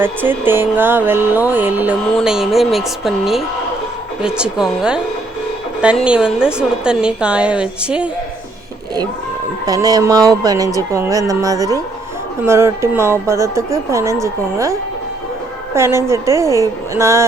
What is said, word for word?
வச்சு தேங்காய், வெல்லம், எள்ளு மூணையுமே மிக்ஸ் பண்ணி வச்சுக்கோங்க. தண்ணி வந்து சுடு தண்ணி காய வச்சு பென மாவு பிணைஞ்சிக்கோங்க. இந்த மாதிரி நம்ம ரொட்டி மாவு பதத்துக்கு பிணைஞ்சிக்கோங்க. பிணைஞ்சிட்டு நான்